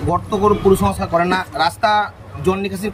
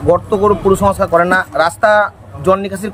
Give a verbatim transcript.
গর্ত করে পৌরসংস্কার করে না, রাস্তা জল নিকাশির